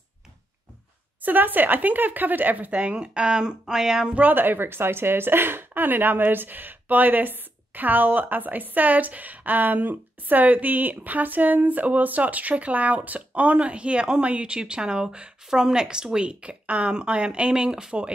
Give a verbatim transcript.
So that's it. I think I've covered everything. Um, I am rather overexcited and enamoured by this Cal, as I said. Um, so the patterns will start to trickle out on here on my YouTube channel from next week. Um, I am aiming for a